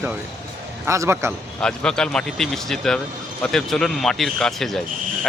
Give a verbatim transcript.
হবে আজ বা কাল আজ বা কাল মাটিতেই মিশে যেতে হবে। অতএব চলুন মাটির কাছে যাই।